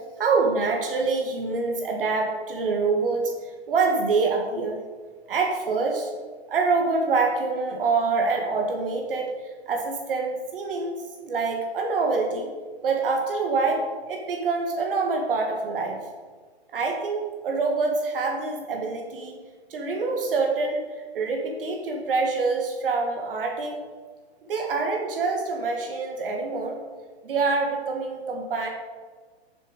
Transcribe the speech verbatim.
How naturally humans adapt to the robots once they appear. At first, a robot vacuum or an automated assistant seems like a novelty, but after a while, it becomes a normal part of life. I think robots have this ability to remove certain repetitive pressures from our day. They aren't just machines anymore, they are becoming compact